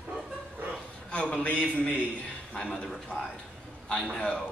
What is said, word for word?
Oh, believe me, my mother replied. I know.